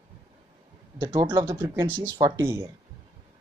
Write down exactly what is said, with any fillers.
The total of the frequency is forty here.